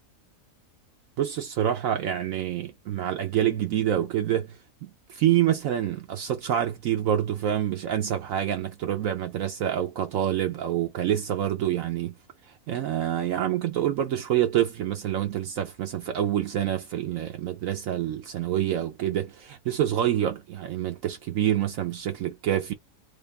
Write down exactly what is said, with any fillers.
بص الصراحة يعني مع الأجيال الجديدة وكده، في مثلا قصات شعر كتير برضو، فاهم؟ مش أنسب حاجة إنك تربي مدرسة أو كطالب أو كلسه برضو يعني. آه، يعني ممكن تقول برضو شوية طفل، مثلا لو انت لسه في مثلا في أول سنة في المدرسة الثانوية أو كده، لسه صغير يعني، ما انتش كبير مثلا بالشكل الكافي.